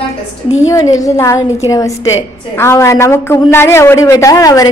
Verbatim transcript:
நீயும் நில்லு, நானும் நிக்கிறேன் ஃபர்ஸ்ட். அவன் நமக்கு முன்னாடியே ஓடி போயிட்டான்.